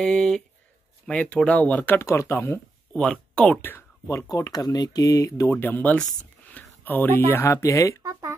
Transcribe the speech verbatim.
मैं थोड़ा वर्कआउट करता हूँ। वर्कआउट वर्कआउट करने के दो डंबल्स और यहाँ पे है